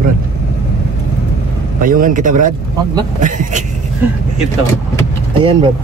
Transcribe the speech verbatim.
Brad, payungan kita Brad. Wag ba? Ito. Ayan Brad.